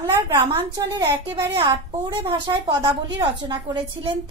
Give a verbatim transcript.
বাংলার গ্রামাঞ্চলের একেবারে আটপৌরে ভাষায় পদাবলী রচনা করেছিলেন।